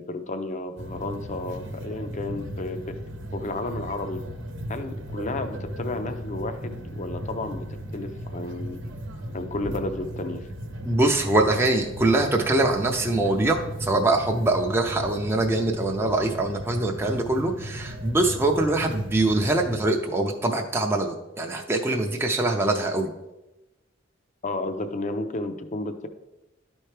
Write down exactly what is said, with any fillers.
بريطانيا، في فرنسا، في أيا كان، في, في, وفي العالم العربي، هل كلها بتتبع نهج واحد ولا طبعا بتختلف عن عن كل بلد والتانية؟ بص، هو الاغاني كلها بتتكلم عن نفس المواضيع، سواء بقى حب او جرح او ان انا جامد او ان انا ضعيف او ان انا حزن والكلام ده كله. بص، هو كل واحد بيقولها لك بطريقته او بالطبع بتاع بلده، يعني هتلاقي كل مزيكا شبه بلدها قوي. اه، قصدك إن هي ممكن تكون